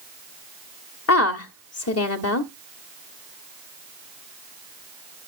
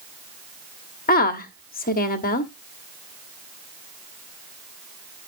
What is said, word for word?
Ah, said Annabelle.